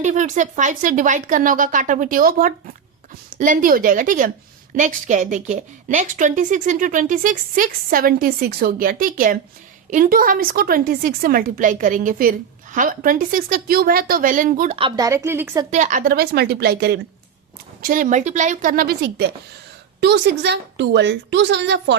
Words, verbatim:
Twenty से five से divide करना होगा काटापिटी, वो बहुत लेंथी हो जाएगा, ठीक है। नेक्स्ट क्या है देखिए, next twenty six into twenty six six seventy six हो गया, ठीक है। इंटू हम इसको ट्वेंटी सिक्स से मल्टीप्लाई करेंगे, फिर हम ट्वेंटी सिक्स का क्यूब है तो वेल एंड गुड आप डायरेक्टली लिख सकते हैं, अदरवाइज मल्टीप्लाई करें। चलिए मल्टीप्लाई करना भी सीखते हैं। टू सिक्स जा ट्वेल्व, टू सेवन जा